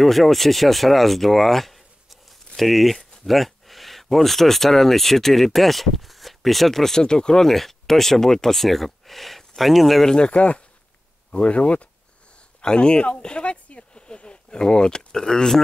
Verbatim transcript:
Уже вот сейчас раз, два, три, да? Вон с той стороны четыре, пять. пятьдесят процентов кроны точно будет под снегом. Они наверняка выживут. Они... А, укрывать сверху тоже укрывать. Вот.